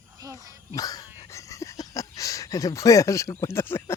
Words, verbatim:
এটা বই আসুক কইতাছে না